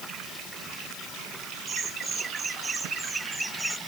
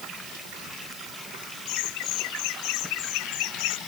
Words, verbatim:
(no speech)